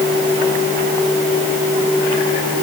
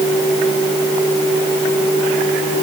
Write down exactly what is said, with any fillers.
(no speech)